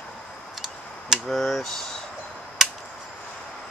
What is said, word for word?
reverse,